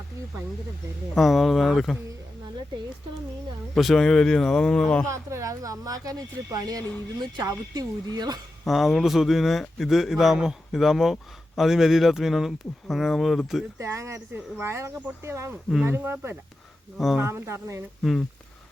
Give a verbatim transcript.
ആ എടുക്കാം. പക്ഷെ ഭയങ്കര വിലയാണ്. അതാണ് ആ അതുകൊണ്ട് സുധീനെ ഇത് ഇതാകുമ്പോ ഇതാകുമ്പോ അതിന് വിലയില്ലാത്ത മീനാണ്. അങ്ങനെ നമ്മൾ എടുത്ത്